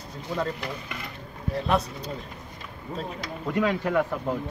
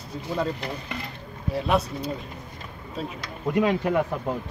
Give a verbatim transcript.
Thank you. Would you mind tell us about